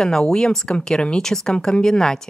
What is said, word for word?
на Уемском керамическом комбинате.